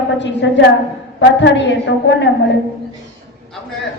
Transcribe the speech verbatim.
પછી સજા પથારીએ તો કોને મળે? આપણે